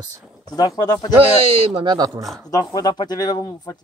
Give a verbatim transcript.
Să dau cu da pe T V. Ei, mă, mi-a dat una. Să dau cu da pe T V, vom face.